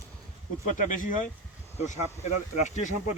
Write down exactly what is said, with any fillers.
উৎপাদটা বেশি হয়। তো সাপ এরা রাষ্ট্রীয় সম্পদ